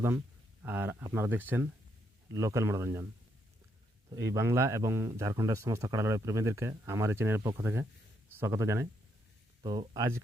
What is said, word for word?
আর আপনারা দেখছেন লোকাল মনোরঞ্জন। তো এই বাংলা এবং ঝাড়খণ্ডের সমস্ত কাড়া লড়াই প্রেমীদেরকে আমার এই চ্যানেলের পক্ষ থেকে স্বাগত জানাই। তো আজ